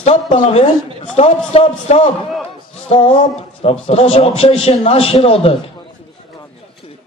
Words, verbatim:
Stop, panowie! Stop, stop, stop! Stop! Stop, stop, Proszę stop. o przejście na środek.